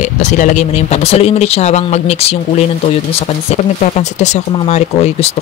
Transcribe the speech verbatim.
Tapos ilalagay mo na yung panis. Saluin mo ulit siya habang mag-mix yung kulay ng toyo dun sa pansit. Pag nagpapansit kasi ako mga mare ko, gusto